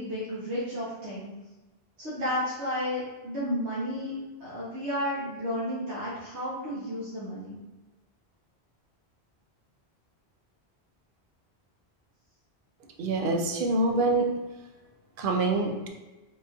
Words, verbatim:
big rich of thing. So that's why the money, uh, we are learning that how to use the money. Yes, you know, when coming